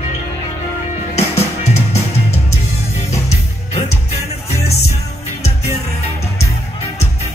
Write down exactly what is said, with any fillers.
(no speech)